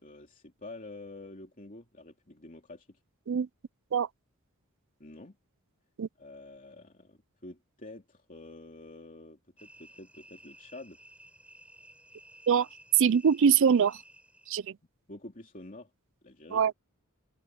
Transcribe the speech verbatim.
Euh, c'est pas le, le Congo, la République démocratique? Mm, non. Non. Mm. Euh, peut-être, euh, peut-être, peut-être, peut-être le Tchad, Non, c'est beaucoup plus au nord, je dirais. beaucoup plus au nord, l'Algérie. Ouais.